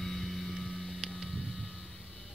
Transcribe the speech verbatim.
(no speech)